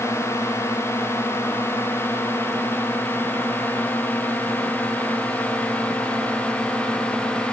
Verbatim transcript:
(no speech)